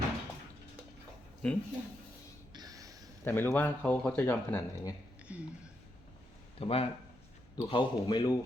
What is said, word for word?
แต่ไม่รู้ว่าเขาเขาจะยอมขนาดไหนไงแต่ว่าดูเขาหูไม่ลูก